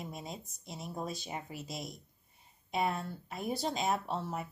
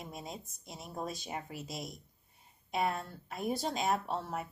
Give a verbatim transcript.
minutes in English every day. And I use an app on my